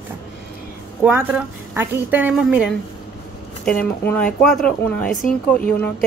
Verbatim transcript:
cuatro. Aquí tenemos, miren, tenemos uno de cuatro, uno de cinco y uno de